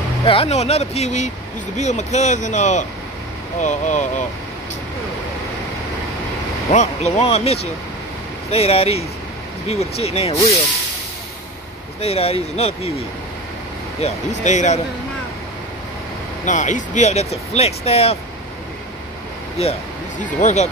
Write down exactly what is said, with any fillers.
Yeah, I know another Pee Wee used to be with my cousin, uh, uh, uh, uh, LaRon Mitchell. Stayed out east. Used to be with a chick named Real. Stayed out east. Another Pee Wee. Yeah, he stayed out there. Nah, he used to be up there to Flagstaff. Yeah, he used to work up